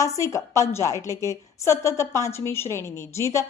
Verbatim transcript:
Classic પંજા એટલે કે સતત પાંચમી શ્રેણીની જીત।